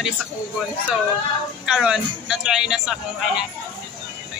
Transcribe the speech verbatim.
Sa Kugon. So, karon na-try na sa kung ano.